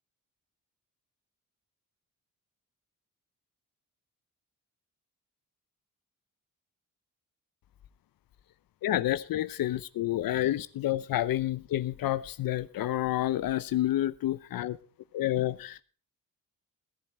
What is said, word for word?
Yeah, that makes sense too. Uh, instead of having tank tops that are all uh, similar to have uh,